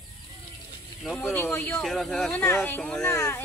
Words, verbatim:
No, pero digo yo, quiero hacer las cosas como debe ser.